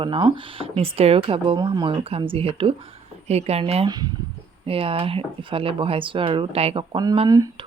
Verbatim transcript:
বনাওঁ মিষ্টাৰেও খাব ময়ো খাম যিহেতু সেইকাৰণে এয়া ইফালে বহাইছোঁ আৰু তাইক অকণমান